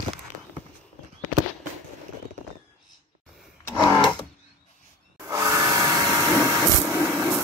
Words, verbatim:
(no speech)